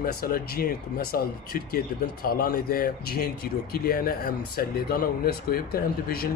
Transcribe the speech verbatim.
Mesela cihen mesela Türkiye dibin talan ede cihen dîrokî liyane em serlêdana UNESCO'ya bike em dibêjin